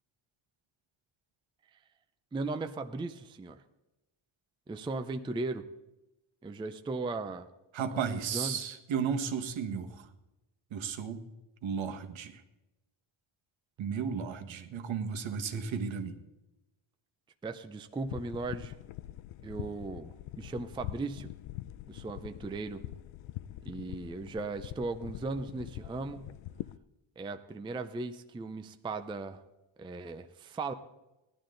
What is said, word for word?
Meu nome é Fabrício, senhor. Eu sou um aventureiro. Eu já estou há alguns Rapaz, anos. eu não sou senhor. Eu sou Lorde. Meu Lorde é como você vai se referir a mim. Te peço desculpa, milord. Eu me chamo Fabrício. Eu sou um aventureiro e eu já estou há alguns anos neste ramo. É a primeira vez que uma espada é, fala.